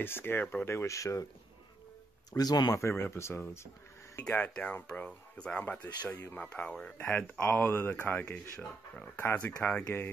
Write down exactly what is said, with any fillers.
They scared, bro. They was shook. This is one of my favorite episodes. He got down, bro. He was like, I'm about to show you my power. Had all of the Kage shook, bro. Kazekage.